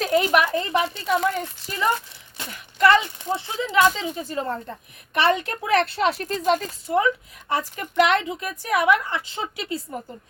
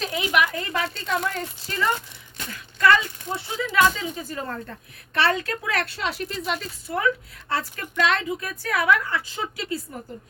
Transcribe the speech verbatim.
এই এই বাটিক আমার এসেছিল কাল পরশু দিন রাতে ঢুকেছিল মালটা, কালকে পুরো একশো আশি পিস বাটিক সোল্ড, আজকে প্রায় ঢুকেছে আবার আটষট্টি পিস মতন।